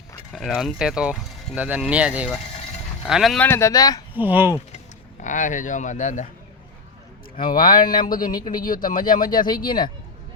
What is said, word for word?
એટલે અંતે તો દાદાને ન્યા જ આવ્યા. આનંદમાં ને દાદા? હા છે જો આમાં દાદા. હા વાળ ને બધું નીકળી ગયું તો મજા મજા થઈ ગઈ ને?